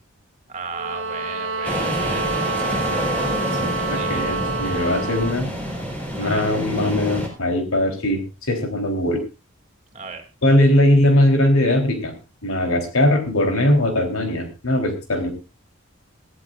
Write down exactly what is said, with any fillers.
Ah, bueno, bueno. Me va a hacer una, una más o menos ahí para ver si, si está jugando Google. A ver. ¿Cuál es la isla más grande de África? ¿Madagascar, Borneo o Tasmania? No, pues está bien.